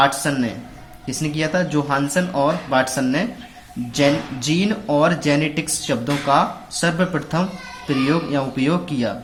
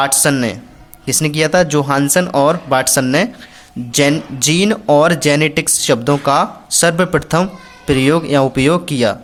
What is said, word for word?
Watson ने, किसने किया था? जोहानसन और वाटसन ने जेन जीन और जेनेटिक्स शब्दों का सर्वप्रथम प्रयोग या उपयोग किया।